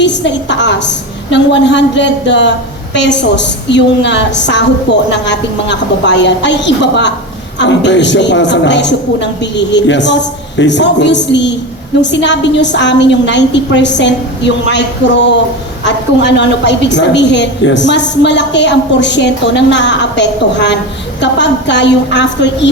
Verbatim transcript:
na itaas ng one hundred uh, pesos yung uh, sahod po ng ating mga kababayan ay ibaba ang, ang presyo, ang presyo po ng bilihin. Yes, because basically, obviously, nung sinabi nyo sa amin yung ninety percent yung micro at kung ano-ano pa, ibig sabihin, yes, mas malaki ang porsyento ng naaapektuhan kapag ka yung after